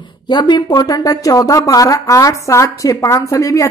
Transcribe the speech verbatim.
यह भी इंपॉर्टेंट है। चौदह, बारह, आठ, सात, छह, पांच साल ये भी